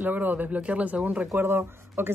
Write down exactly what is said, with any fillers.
logro desbloquearles algún recuerdo o que